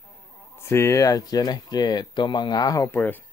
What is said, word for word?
Sí, hay quienes que toman ajo, pues